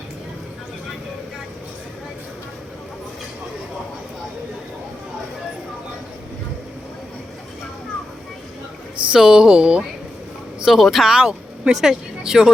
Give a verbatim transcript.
โซโหโซโหเท้าไม่ใช่โชว์